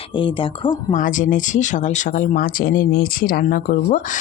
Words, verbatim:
এই দেখো মাছ এনেছি, সকাল সকাল মাছ এনে নিয়েছি, রান্না করব।